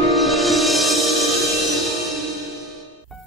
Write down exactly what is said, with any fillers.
(no speech)